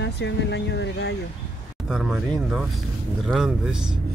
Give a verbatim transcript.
Nació en el año del gallo. Tamarindos grandes